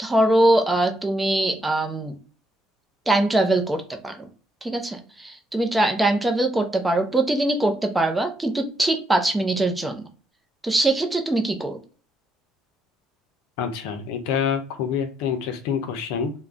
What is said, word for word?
ধরো আ তুমি আম time travel করতে পারো। ঠিক আছে? তুমি ট্রা টাইম ট্রাভেল করতে পারো। প্রতিদিনই করতে পারবা কিন্তু ঠিক পাঁচ মিনিটের জন্য। তো সেক্ষেত্রে তুমি কি করবে? আচ্ছা, এটা খুবই একটা ইন্টারেস্টিং কোশ্চেন।